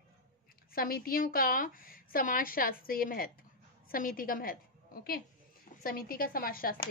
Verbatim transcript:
समितियों का समाजशास्त्रीय महत्व, समिति का महत्व, ओके, समिति का समाजशास्त्रीय